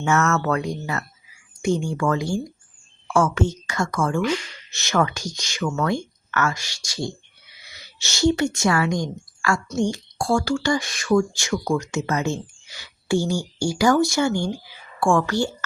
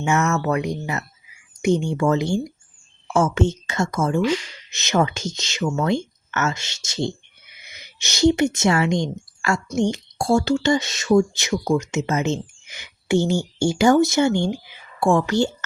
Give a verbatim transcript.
না বলেন না, তিনি বলেন অপেক্ষা করো, সঠিক সময় আসছে। শিব জানেন আপনি কতটা সহ্য করতে পারেন, তিনি এটাও জানেন কবে